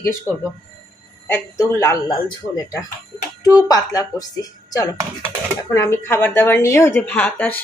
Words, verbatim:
জিজ্ঞেস করবো। একদম লাল লাল ঝোল, এটা একটু পাতলা করছি। চলো এখন আমি খাবার দাবার নিয়ে ওই যে ভাত আর